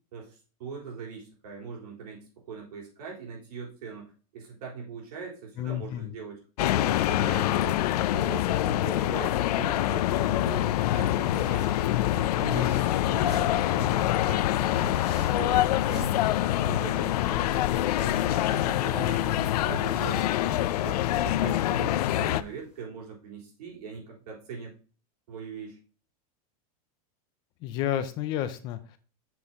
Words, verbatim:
Э, стоит это вещь такая, можно в интернете спокойно поискать и найти её цену. Если так не получается, всегда можно Мгм. сделать Oh, I love this song. редкое можно принести, и они как-то оценят твою вещь. Ясно, ясно.